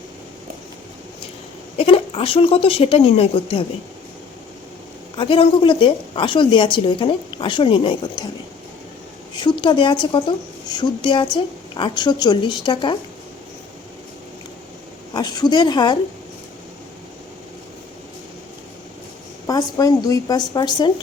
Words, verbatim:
এখানে আসল কত সেটা নির্ণয় করতে হবে। আগের অঙ্কগুলোতে আসল দেয়া ছিল, এখানে আসল নির্ণয় করতে হবে। সুদটা দেয়া আছে কত? সুদ দেয়া আছে আটশো চল্লিশ টাকা, আর সুদের হার পাঁচ পয়েন্ট দুই পাঁচ পার্সেন্ট।